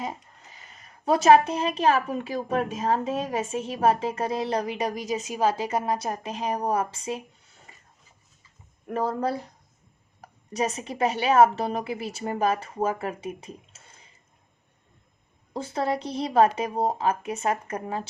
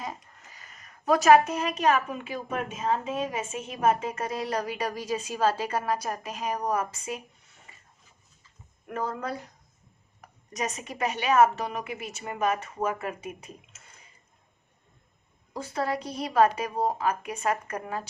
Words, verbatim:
है। वो चाहते हैं कि आप उनके ऊपर ध्यान दें, वैसे ही बातें करें, लवी डवी जैसी बातें करना चाहते हैं वो आपसे। नॉर्मल जैसे कि पहले आप दोनों के बीच में बात हुआ करती थी, उस तरह की ही बातें वो आपके साथ करना